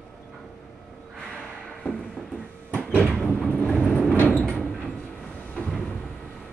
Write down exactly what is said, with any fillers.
(no speech)